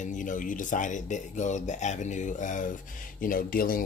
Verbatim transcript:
And, you know, you decided to go the avenue of, you know, dealing